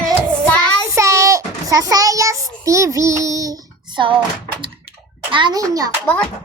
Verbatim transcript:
sa, sa Sayas T V. So, ano nyo? Bakit